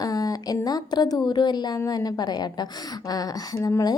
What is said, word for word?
എന്നാൽ അത്ര ദൂരമല്ല എന്ന് തന്നെ പറയാം കേട്ടോ. നമ്മൾ